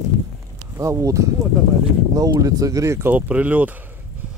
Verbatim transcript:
А вот, вот она, на улице Грекова прилет